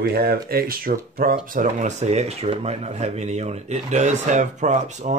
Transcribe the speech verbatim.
We have extra props. I don't want to say extra. It might not have any on it. It does have props on